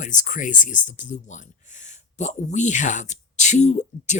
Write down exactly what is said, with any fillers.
quite as crazy as the blue one. But we have two different